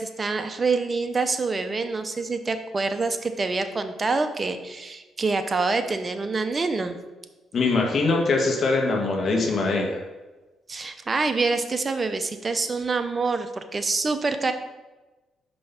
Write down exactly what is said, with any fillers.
Está re linda su bebé, no sé si te acuerdas que te había contado que, que acaba de tener una nena. Me imagino que has de estar enamoradísima de ella. Ay, vieras que esa bebecita es un amor porque es súper cariñosa.